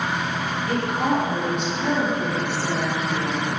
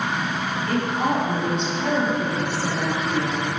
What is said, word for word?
It all was terrible.